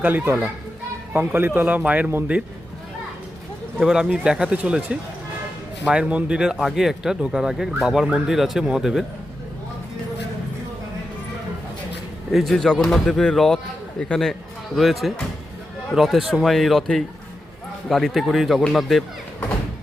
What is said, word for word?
কঙ্কালীতলা কঙ্কালীতলা মায়ের মন্দির। এবার আমি দেখাতে চলেছি মায়ের মন্দিরের আগে একটা ঢোকার আগে বাবার মন্দির আছে মহাদেবের। এই যে জগন্নাথ দেবের রথ এখানে রয়েছে, রথের সময় এই রথেই গাড়িতে করেই জগন্নাথ দেব